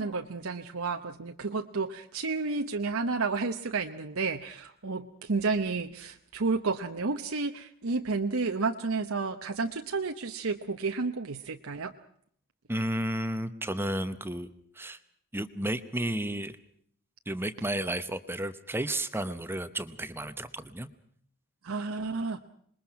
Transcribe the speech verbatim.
걸 굉장히 좋아하거든요. 그것도 취미 중에 하나라고 할 수가 있는데 어, 굉장히 좋을 것 같네요. 혹시 이 밴드의 음악 중에서 가장 추천해 주실 곡이 한 곡 있을까요? 음, 저는 그 You Make Me, You Make My Life a Better Place라는 노래가 좀 되게 마음에 들었거든요. 아,